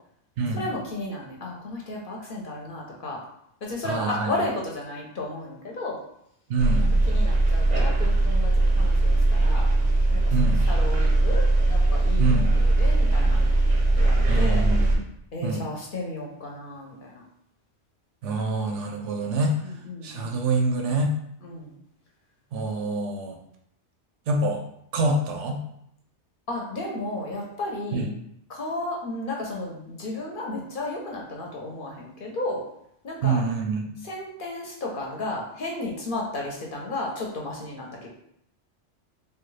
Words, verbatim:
それも気になるね。あ、この人やっぱアクセントあるなとか、別にそれは悪いことじゃないと思うんだけど、うん、気になっちゃうからっていう友達に話をしたら、なんかそのシャドーイングやっぱいいので、みたいな言われて、うん、えー、じゃあしてみようかなみたいな。ああ、なるほどね。うん、シャドーイングね。うん、ああ、やっぱ変わった？あ、でもやっぱりかわなんかその自分がめっちゃ良くなったなとは思わへんけど、なんか、うん、センテンスとかが変に詰まったりしてたんがちょっとマシになった気